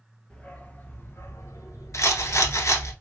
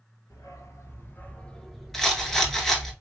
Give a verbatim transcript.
(no speech)